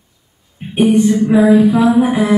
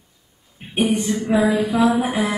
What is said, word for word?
is very fun and